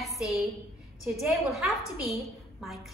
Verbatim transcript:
essay today will have to be my